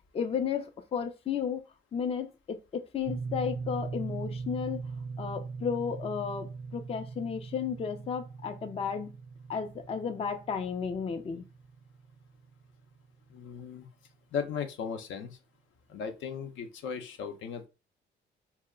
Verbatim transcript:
even if for few minutes it, it feels like uh, emotional uh, pro uh, procrastination dress up at a bad as as a bad timing maybe. Mm, that makes so much sense. And I think it's why shouting at